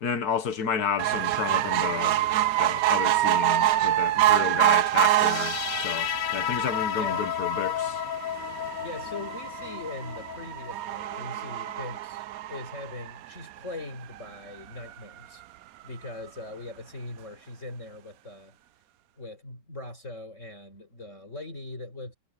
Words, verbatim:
And then also she might have some trauma from the, the other scene with the Imperial guy attacking her. So yeah, things haven't been going good for Bix. Yeah, so we see in the previous one, we see Bix is having, she's plagued by nightmares. Because uh, we have a scene where she's in there with uh, with Brasso and the lady that lives